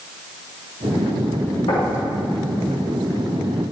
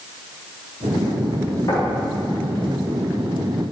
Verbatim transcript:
(no speech)